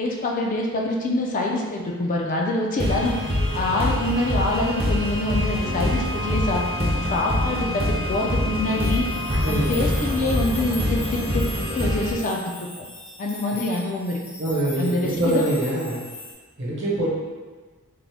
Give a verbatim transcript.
Taste பார்க்குறேன், taste பார்க்குறேன் சின்ன சைனீஸ் பிளேட் இருக்கும் பாருங்க. அதில வச்சு எல்லாரும் ஆளுக்கு முன்னாடி ஆளாளுக்கு கொஞ்சம் கொஞ்சம் வந்து அந்த சைனீஸ் பிளேட்லேயே சாப்பிடுவோம். சாப்பாடு தட்டுக்கு போகிறதுக்கு முன்னாடி ஒரு டேஸ்டிங்லேயே வந்து திருப்பி திருப்பி வச்சு வச்சு சாப்பிட்டுட்டு இருக்கோம். அந்த மாதிரி அனுபவம் இருக்கு அந்த ரெசிபி. எனக்கே போ